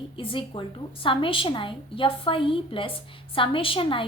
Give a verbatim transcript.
is equal to summation I fi plus summation I